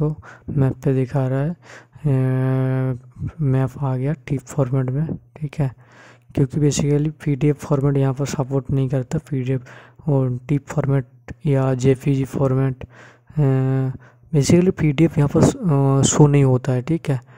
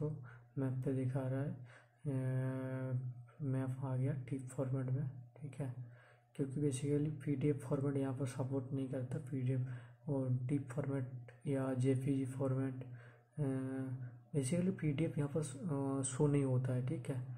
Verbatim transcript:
तो मैप पे दिखा रहा है, मैप आ गया टिप फॉर्मेट में, ठीक है, क्योंकि बेसिकली पीडीएफ फॉर्मेट यहाँ पर सपोर्ट नहीं करता। पीडीएफ और टिप फॉर्मेट या जेपीजी फॉर्मेट, बेसिकली पीडीएफ यहाँ पर शो नहीं होता है, ठीक है।